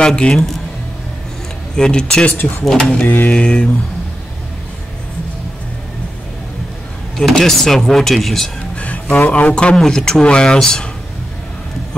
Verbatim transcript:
plugin and test from the and test the voltages. Uh, I'll come with two wires.